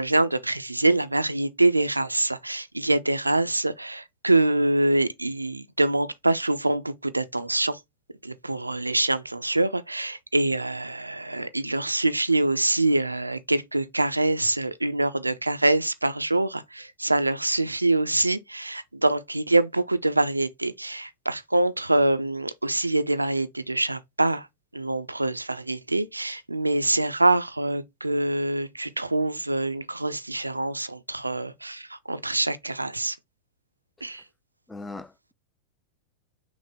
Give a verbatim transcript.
Vient de préciser la variété des races. Il y a des races qui demandent pas souvent beaucoup d'attention, d pour les chiens bien sûr et heu, il leur suffit aussi, heu, quelques caresses, une heure de caresses par jour, ça leur suffit aussi. Donc il y a beaucoup de variétés. Par contre, hem, aussi il y a des variétés de chats, pas nombreuses variétés, mais c'est rare, heu, que tu trouves, heu, une grosse différence entre, heu, entre chaque race. Ben